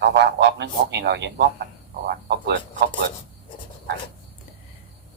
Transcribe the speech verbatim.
เขาว่าออกหนึ่งหกนี่เราเห็นว่าเขาว่าเขาเปิดเขาเปิด